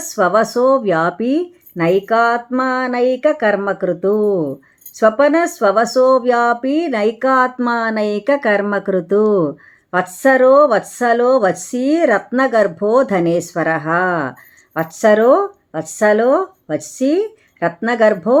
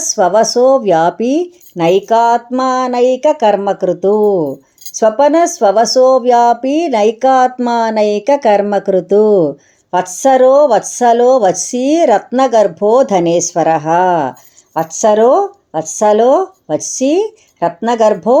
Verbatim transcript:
స్వవసో వ్యాపీ నైకాత్మా నైక కర్మకృతు. స్వపన స్వవసో వ్యాపీ నైకాత్మా నైక కర్మకృతు. వత్సరో వత్సలో వత్సీ రత్నగర్భో ధనేశ్వరః. వత్సరో వత్సలో వత్సీ రత్నగర్భో